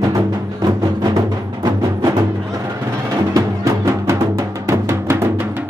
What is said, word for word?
(no speech)